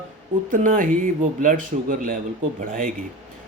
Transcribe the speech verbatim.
उतना ही वो blood sugar level को बढ़ाएगी